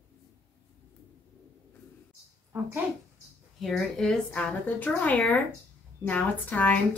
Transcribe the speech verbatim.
Okay, here it is out of the dryer. Now it's time